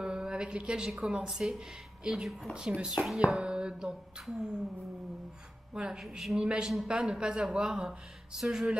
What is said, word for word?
euh, avec lesquels j'ai commencé et du coup qui me suit euh, dans tout. Voilà, je, je m'imagine pas ne pas avoir ce jeu-là.